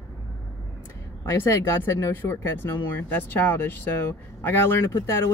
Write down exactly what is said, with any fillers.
Like I said, God said no shortcuts no more. That's childish, so I gotta learn to put that away.